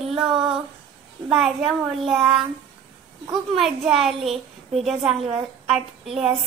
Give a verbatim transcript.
Low भाज्या मोडल्या, खूप मज्जा आली. व्हिडिओ चांगली वाटली